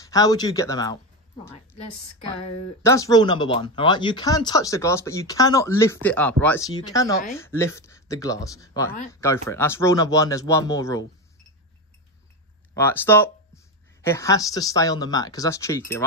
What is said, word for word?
How would you get them out? Right, let's go. Right. That's rule number one, all right? You can touch the glass, but you cannot lift it up, right? So you okay. cannot lift the glass. Right, right, go for it. That's rule number one. There's one more rule. Right, stop. It has to stay on the mat because that's cheeky, right?